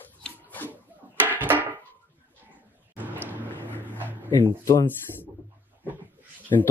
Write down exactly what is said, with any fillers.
Entonces, entonces